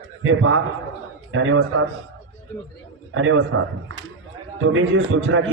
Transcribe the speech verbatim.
हे पहा, याने वस्ताद याने वस्ताद तुम्ही जी सूचना